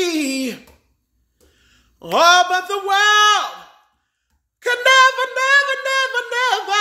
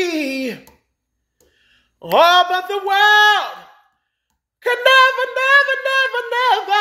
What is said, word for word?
Oh, but the world could never, never, never, never